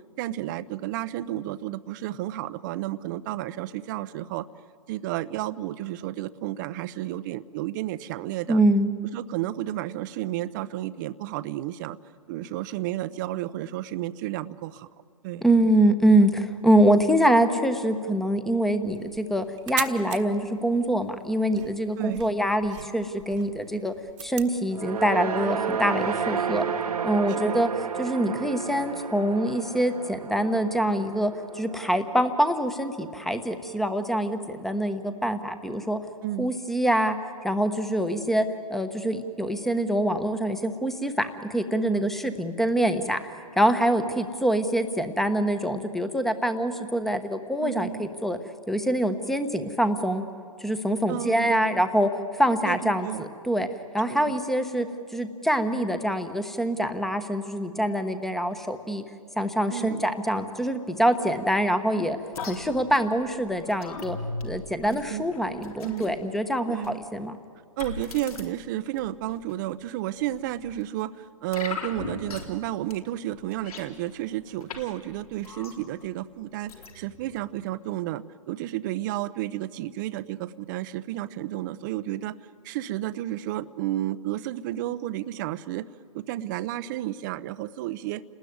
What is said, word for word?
站起来这个拉伸动作做得不是很好的话，那么可能到晚上睡觉时候，这个腰部就是说这个痛感还是有点有一点点强烈的。就嗯。是说可能会对晚上睡眠造成一点不好的影响，比如说睡眠的焦虑，或者说睡眠质量不够好，对。嗯嗯嗯，我听下来确实可能因为你的这个压力来源就是工作嘛，因为你的这个工对。作压力确实给你的这个身体已经带来了很大的一个负荷。嗯，我觉得就是你可以先从一些简单的这样一个就是排帮帮助身体排解疲劳的这样一个简单的一个办法，比如说呼嗯。吸呀，然后就是有一些呃，就是有一些那种网络上有一些呼吸法，你可以跟着那个视频跟练一下。然后还有可以做一些简单的那种，就比如坐在办公室，坐在这个工位上也可以做的，有一些那种肩颈放松，就是耸耸肩哦。呀，然后放下这样子，对。然后还有一些是就是站立的这样一个伸展拉伸，就是你站在那边，然后手臂向上伸嗯。展这样子，就是比较简单，然后也很适合办公室的这样一个呃简单的舒缓运动。对，你觉得这样会好一些吗？那我觉得这样肯定是非常有帮助的。就是我现在就是说，呃，跟我的这个同伴，我们也都是有同样的感觉。确实久坐，我觉得对身体的这个负担是非常非常重的，尤其是对腰、对这个脊椎的这个负担是非常沉重的。所以我觉得适时的，就是说，嗯，隔四十分钟或者一个小时就站起来拉伸一下，然后做一些